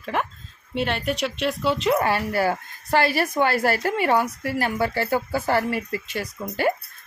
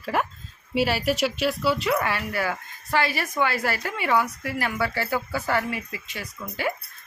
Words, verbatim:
ఇక్కడ మీరైతే చెక్ చేసుకోవచ్చు. అండ్ సైజెస్ వైజ్ అయితే మీరు ఆన్ స్క్రీన్ నెంబర్కి అయితే ఒక్కసారి మీరు పిక్ చేసుకుంటే